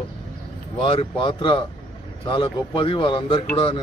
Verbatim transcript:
వారి పాత్ర చాలా గొప్పది. వారందరికీ కూడా